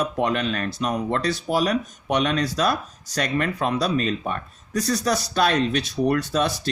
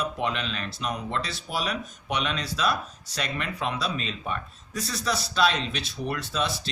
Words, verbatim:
the pollen glands. Now what is pollen? Pollen is the segment from the male part. This is the style which holds the